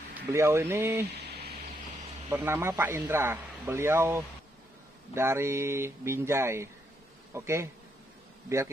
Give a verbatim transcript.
Beliau ini bernama Pak Indra. Beliau dari Binjai. Oke, biar